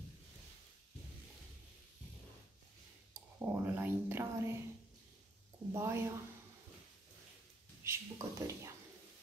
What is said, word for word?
Hall la intrare cu baia și bucătăria.